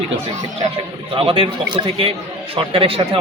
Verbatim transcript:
ক্ষেত্রে আশা করি। তো আমাদের পক্ষ থেকে সরকারের সাথে